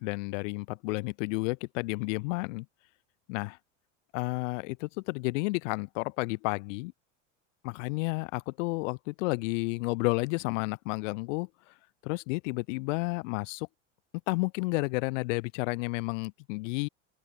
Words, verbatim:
dan dari empat bulan itu juga kita diam-diaman. Nah, eee, itu tuh terjadinya di kantor pagi-pagi, makanya aku tuh waktu itu lagi ngobrol aja sama anak magangku, terus dia tiba-tiba masuk, entah mungkin gara-gara nada bicaranya memang tinggi